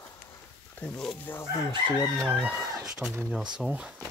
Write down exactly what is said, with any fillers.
Tutaj było gniazdo, jeszcze jedno, ale już tam nie niosą.